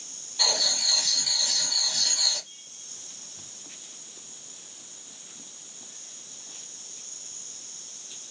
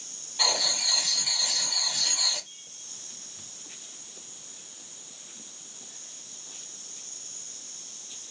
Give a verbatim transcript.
(no speech)